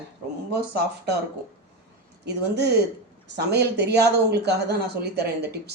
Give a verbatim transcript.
ரொம்ப சாஃப்டாக இருக்கும். இது வந்து சமையல் தெரியாதவங்களுக்காக தான் நான் சொல்லித்தரேன் இந்த டிப்ஸ்.